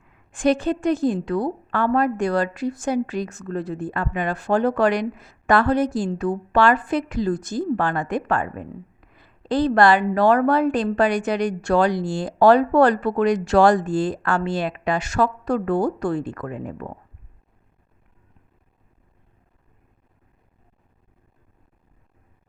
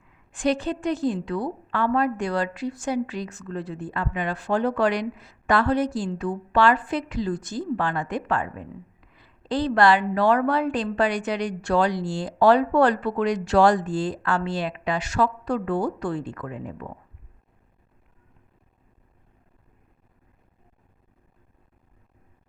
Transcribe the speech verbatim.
সেক্ষেত্রে কিন্তু আমার দেওয়া টিপস অ্যান্ড ট্রিক্সগুলো যদি আপনারা ফলো করেন তাহলে কিন্তু পারফেক্ট লুচি বানাতে পারবেন। এইবার নর্মাল টেম্পারেচারে জল নিয়ে অল্প অল্প করে জল দিয়ে আমি একটা শক্ত ডো তৈরি করে নেব।